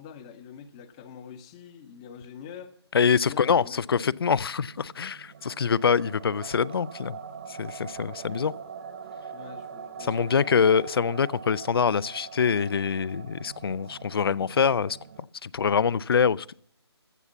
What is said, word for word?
Il a, le mec, il a clairement réussi, il est ingénieur, Et sauf que non, sauf qu'en fait non. Sauf qu'il veut pas il veut pas bosser là-dedans au final. C'est c'est c'est c'est amusant. Ouais, je vois je vois Ça ce que montre tu bien veux dire. que ça montre bien qu'entre les standards de la société et les et ce qu'on ce qu'on veut réellement faire, ce qu'on enfin, ce qui pourrait vraiment nous plaire ou ce que